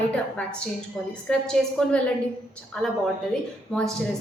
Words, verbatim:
బయట వ్యాక్స్ చేయించుకోవాలి. స్క్రబ్ చేసుకొని వెళ్ళండి, చాలా బాగుంటుంది. మాయిశ్చరైజ్